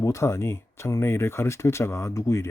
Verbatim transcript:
못하니 장래일을 가르칠 자가 누구이랴.